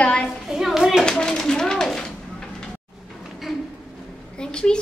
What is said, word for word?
Guys, I don't want anybody to know. Thanks for